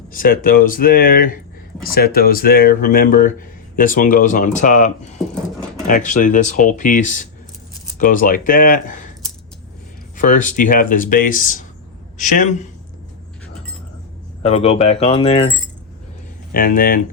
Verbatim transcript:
Set those there, set those there. Remember, this one goes on top. Actually, this whole piece goes like that. First, you have this base shim. That'll go back on there. And then